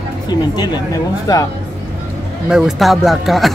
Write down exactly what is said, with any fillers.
Si me entienden, me gusta. Me gusta Blanca.